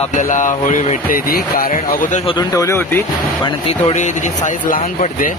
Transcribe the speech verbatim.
आपल्याला होळी भेटते ती, कारण अगोदर शोधून ठेवली होती पण ती थोडी तिची साईज लहान पडते